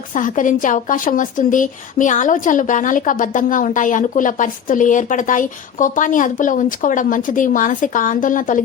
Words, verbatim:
సహకరించే అవకాశం వస్తుంది. మీ ఆలోచనలు ప్రణాళికాబద్ధంగా ఉంటాయి. అనుకూల పరిస్థితులు ఏర్పడతాయి. కోపాన్ని అదుపులో ఉంచుకోవడం మంచిది. మానసిక ఆందోళన తొలగి